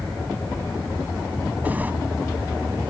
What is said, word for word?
(no speech)